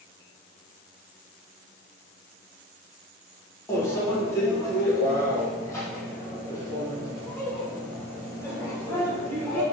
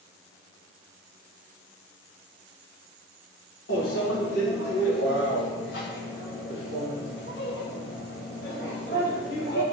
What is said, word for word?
Oh, someone didn't do it. Wow. Good phone.